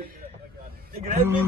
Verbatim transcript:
Grande